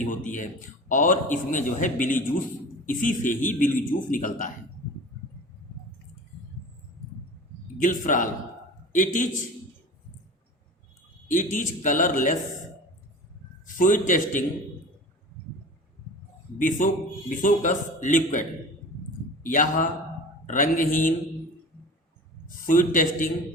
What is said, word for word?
होती है और इसमें जो है बिली जूस, इसी से ही बिली जूस निकलता है। गिल्फ्रॉल, it is it is colourless, sweet testing विसोकस liquid. यह रंगहीन, स्वीट टेस्टिंग